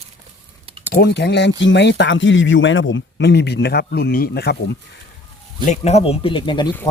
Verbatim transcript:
คนแข็งแรงจริงไหมตามที่รีวิวไหมนะผมไม่มีบินนะครับรุ่นนี้นะครับผมเหล็กนะครับผมเป็นเหล็กแมงกานีส